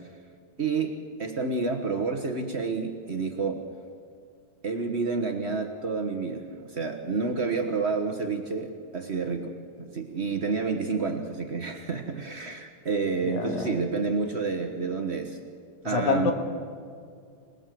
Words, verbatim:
Y esta amiga probó el ceviche ahí y dijo, he vivido engañada toda mi vida. O sea, nunca había probado un ceviche así de rico. Así- y tenía veinticinco años, así que... eh, Ya, entonces sí, ya. depende mucho de, de dónde es. O sea, tanto, Ah,